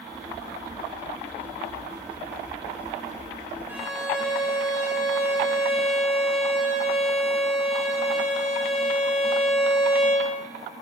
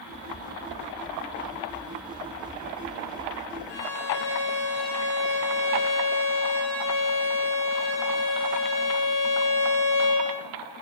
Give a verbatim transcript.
(no speech)